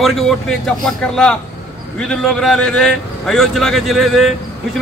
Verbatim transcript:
ఎవరికి ఓట్లు చెప్పక్కర్లా, వీధుల్లోకి రాలేదే, అయోధ్యలాగా చేయలేదే,